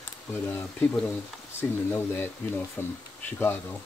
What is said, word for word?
But uh, people don't seem to know that, you know, from Chicago.